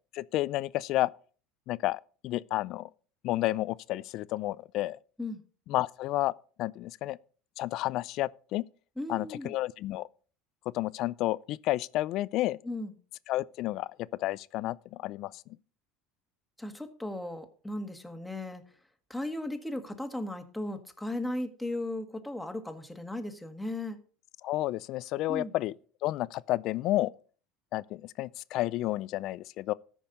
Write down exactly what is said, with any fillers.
絶対何かしら、なんか、いれあの、問題も起きたりすると思うので、うん。まあ、それは、なんていうんですかね、ちゃんと話し合って、うーあの、テクん。ノロジーのこともちゃんと理解した上で、うん。使うっていうのがやっぱ大事かなっていうのはありますね。じゃあちょっと、なんでしょうね、対応できる方じゃないと使えないっていうことはあるかもしれないですよね。そうですね、それうん。をやっぱりどんな方でも、なんていうんですかね、使えるようにじゃないですけど